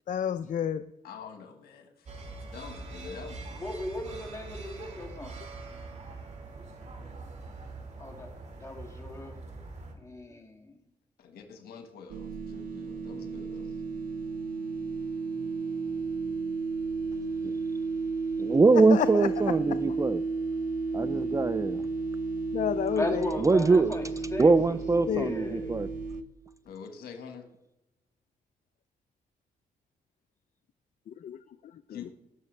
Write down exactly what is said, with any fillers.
That was good. I don't know, man. That was good. That was what, what was the name of the video song? Oh, that, that was your... Mm. Again, it's one twelve. That was good, though. What one twelve song did you play? I just got here. No, that was that's what, what, you, like what one twelve song did you play? Wait, what'd you say, Hunter? You